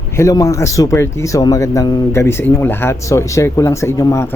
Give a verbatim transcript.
Hello mga ka-Super T, so magandang gabi sa inyong lahat. So i-share ko lang sa inyong mga